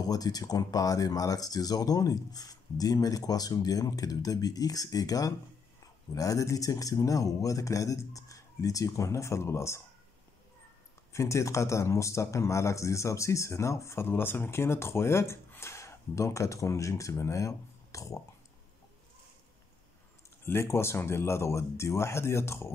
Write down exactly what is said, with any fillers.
بغيتي تيكومباري مع لاكس ديزوردوني ديما ليكواسيون ديالو كتبدا ب اكس ايكال والعدد اللي تنكتب هنا هو داك العدد اللي تيكون هنا في هاد البلاصه. فين تيتقاطع المستقيم مع لاكس دي سابسيس هنا في هاد البلاصه فين كاينه ثلاثة ياك، دونك غتكون نجي نكتب هنايا ثلاثة. ليكواسيون ديال لا دروات دي واحد هي ثلاثة.